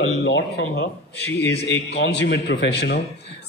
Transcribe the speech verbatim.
a lot from her. She is a consummate professional.